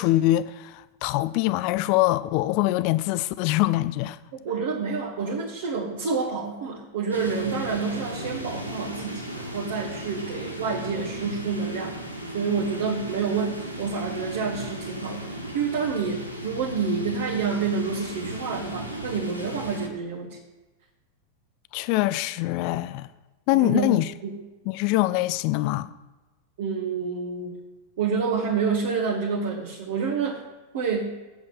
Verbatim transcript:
属于逃避吗？还是说我我会不会有点自私的这种感觉？我觉得没有啊，我觉得这是一种自我保护嘛。我觉得人当然都是要先保护好自己，然后再去给外界输出能量。所以我觉得没有问题，我反而觉得这样其实挺好的。因为当你如果你跟他一样变得如此情绪化了的话，那你们没有办法解决这些问题。确实，哎，那你那你是你是这种类型的吗？嗯，我觉得我还没有修炼到你这个本事，我就是会。